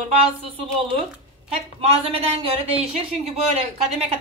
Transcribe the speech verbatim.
Bazısı sulu olur. Hep malzemeden göre değişir. Çünkü böyle kademe kademe